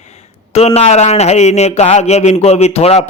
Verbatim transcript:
तो नारायण हरि ने कहा कि अब इनको भी थोड़ा